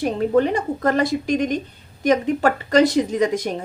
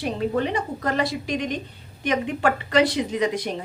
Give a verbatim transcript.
शेंग मी बोलले ना कुकरला शिट्टी दिली ती अगदी पटकन शिजली जाते शेंगा.